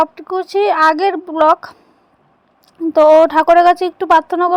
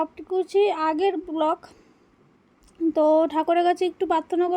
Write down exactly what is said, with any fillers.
করছি আগের ব্লগ। তো ঠাকুরের কাছে একটু প্রার্থনা